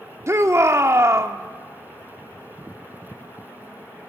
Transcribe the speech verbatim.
two one.